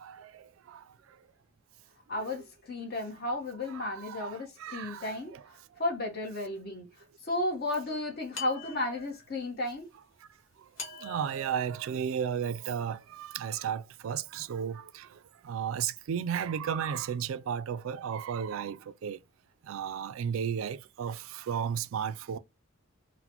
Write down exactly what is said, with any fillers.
our screen time, how we will manage our screen time for better well-being. So what do you think, how to manage a screen time? Uh, yeah, actually, uh, like uh, I start first. So, uh, screen have become an essential part of our, of our life. Okay, uh, in daily life, uh, from smartphone